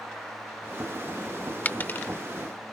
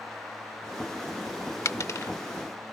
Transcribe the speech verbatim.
(no speech)